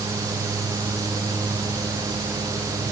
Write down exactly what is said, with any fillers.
(no speech)